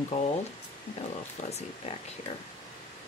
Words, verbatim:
gold. I got a little fuzzy back here.